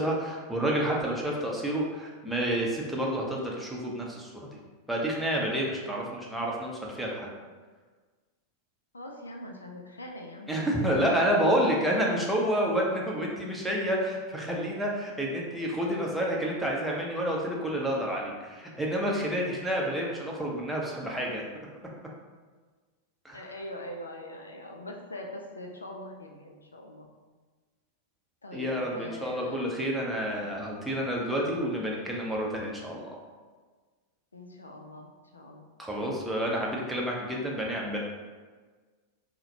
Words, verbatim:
والراجل حتى لو شاف تقصيره ما الست برضه هتفضل تشوفه بنفس الصورة دي، فدي خناقة أبدية مش هنعرف مش هنعرف نوصل فيها لحل. خلاص يا عم عشان نتخانق يا عم. لأ أنا باقول لِك أنا مش هو وأنا وأنتِ مش هي، فخلّينا إن أنتِ خدي نصايحِك اللي أنتِ عايزاها منّي وأنا قُلت لِك كل اللي أقدر عليه، إنما الخناقة دي خناقة أبدية مش هنخرج منها بس بحاجة. أيوه، أيوه، أيوه، أيوه، بس بس إن شاء الله خير يعني إن شاء الله. طيب يا رب إن شاء الله كل خير، أنا هاطير أنا دلوقتي ونبقى نتكلم مرة تانية إن شاء الله. إن شاء الله، إن شاء الله. خلاص، أنا حبيت الكلام معاكِ جدًا، بعناية